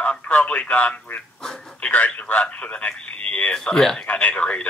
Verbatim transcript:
I'm probably done with The Grapes of Wrath for the next few years. I don't yeah. think I need to read